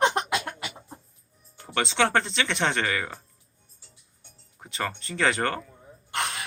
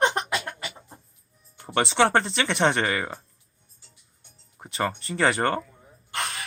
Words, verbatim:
숟가락 뺄 때쯤 괜찮아져요 얘가. 그쵸? 신기하죠?